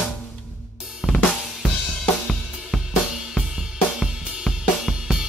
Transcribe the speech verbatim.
(no speech)